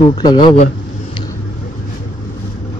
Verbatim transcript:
Fruit लगा हुआ है।